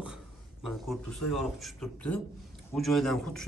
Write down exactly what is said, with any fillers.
Mana korpusi yorug' tushib turibdi. Bu joydan xuddi